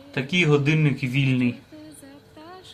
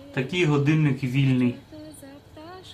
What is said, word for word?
Такий годинник вільний.